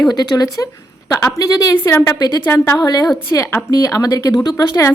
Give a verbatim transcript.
হতে চলেছে। তো আপনি যদি এই সিরামটা পেতে চান তাহলে হচ্ছে আপনি আমাদেরকে দুটো প্রশ্নের